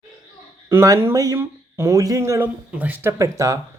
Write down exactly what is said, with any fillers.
നന്മയും മൂല്യങ്ങളും നഷ്ടപ്പെട്ട